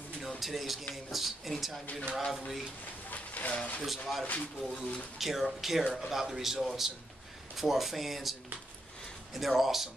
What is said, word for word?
You know, today's game, it's anytime you're in a rivalry, uh, there's a lot of people who care care about the results, and for our fans, and and they're awesome.